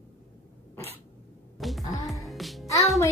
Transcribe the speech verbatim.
Ah, oh my